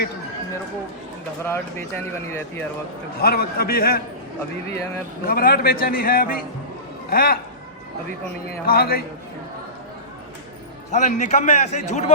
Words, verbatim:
मेरे को घबराहट बेचैनी बनी रहती है हर वक्त हर वक्त अभी है अभी भी है मैं घबराहट बेचैनी है अभी है अभी तो नहीं है। कहाँ गई साले निकम्मे ऐसे झूठ